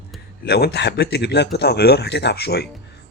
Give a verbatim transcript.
لو انت حبيت تجيب لها قطع غيار هتتعب شويه،